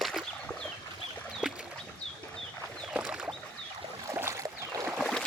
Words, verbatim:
(no speech)